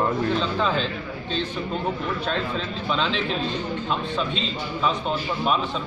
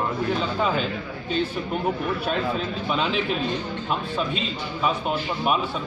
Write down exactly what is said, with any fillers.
मुझे लगता है कि इस कुंभ को चाइल्ड फ्रेंडली बनाने के लिए हम सभी खासतौर पर बाल